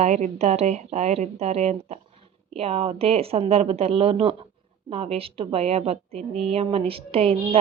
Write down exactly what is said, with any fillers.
ರಾಯರಿದ್ದಾರೆ ರಾಯರಿದ್ದಾರೆ ಅಂತ ಯಾವುದೇ ಸಂದರ್ಭದಲ್ಲೂ ನಾವೆಷ್ಟು ಭಯ ಭಕ್ತಿ ನಿಯಮ ನಿಷ್ಠೆಯಿಂದ